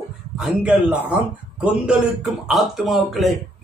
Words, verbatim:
அங்கெல்லாம் கொந்தளிக்கும் ஆத்மாக்களை